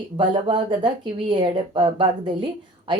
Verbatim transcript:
ಬಲಭಾಗದ ಕಿವಿಯ ಎಡ ಭಾಗದಲ್ಲಿ